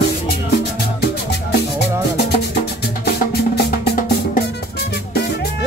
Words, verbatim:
(no speech)